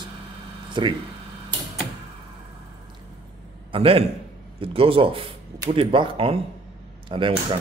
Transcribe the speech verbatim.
three. And then it goes off. We put it back on, and then we can